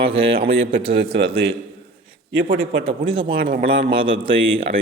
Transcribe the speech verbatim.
ஆக அமைய பெற்றிருக்கிறது. இப்படிப்பட்ட புனிதமான ரமலான் மாதத்தை அடை